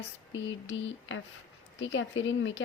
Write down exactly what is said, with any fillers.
S P D F, ठीक है। फिर इनमें क्या